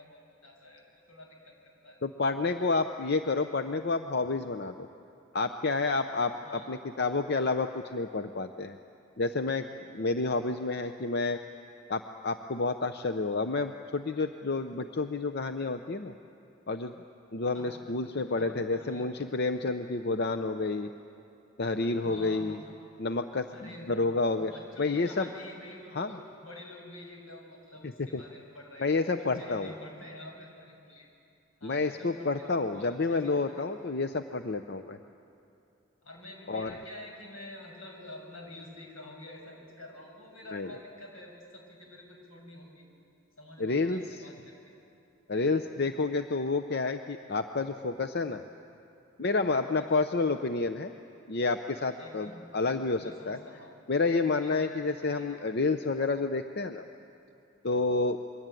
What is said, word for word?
तो पढ़ने को आप ये करो, पढ़ने को आप हॉबीज बना दो। आप क्या है, आप आप अपने किताबों के अलावा कुछ नहीं पढ़ पाते हैं। जैसे मैं, मेरी हॉबीज में है कि मैं, आप आपको बहुत आश्चर्य होगा, मैं छोटी जो जो बच्चों की जो कहानियां होती है ना, और जो जो हमने स्कूल्स में पढ़े थे, जैसे मुंशी प्रेमचंद की गोदान हो गई, तहरीर हो गई, नमक का दरोगा हो गया, मैं ये सब, हाँ मैं ये सब पढ़ता हूँ। मैं इसको पढ़ता हूँ जब भी मैं लो होता हूँ, तो ये सब पढ़ लेता हूँ मैं। और नहीं, रील्स, रील्स देखोगे तो वो क्या है कि आपका जो फोकस है ना, मेरा अपना पर्सनल ओपिनियन है, ये आपके साथ अ, अलग भी हो सकता है। मेरा ये मानना है कि जैसे हम रील्स वगैरह जो देखते हैं ना, तो